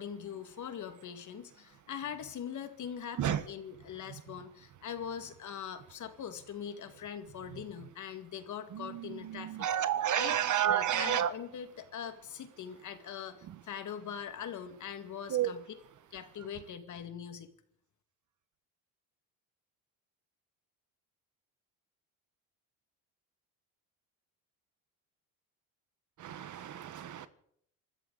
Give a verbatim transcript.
Thank you for your patience. I had a similar thing happen in Lisbon. I was uh, supposed to meet a friend for dinner and they got caught in a traffic. I like I ended up sitting at a fado bar alone and was completely captivated by the music.